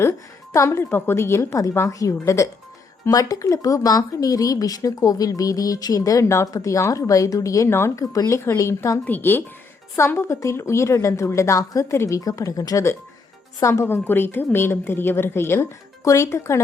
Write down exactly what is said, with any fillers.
தமிழர் பகுதியில் பதிவாகியுள்ளது. மட்டக்களப்பு வாகனேரி விஷ்ணு கோவில் வீதியைச் சேர்ந்த நாற்பத்தி ஆறு வயதுடைய நான்கு பிள்ளைகளின் தந்தையே சம்பவத்தில் உயிரிழந்துள்ளதாக தெரிவிக்கப்படுகின்றது. சம்பவம் குறித்து மேலும் தெரிய வருகையில் குறித்த